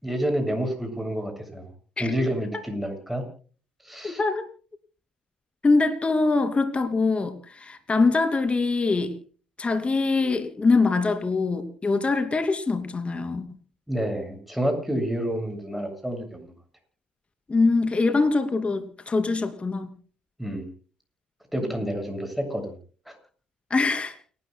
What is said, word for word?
예전에 내 모습을 보는 것 같아서요. 동질감을 느낀달까? 근데 또 그렇다고 남자들이 자기는 맞아도 여자를 때릴 순 없잖아요. 네, 중학교 이후로는 누나랑 싸운 적이 없는 것 같아요. 음, 그 일방적으로 져주셨구나. 음, 그때부터는 내가 좀 더 셌거든.